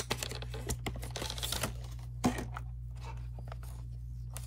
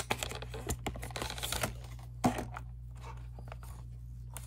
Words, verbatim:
(no speech)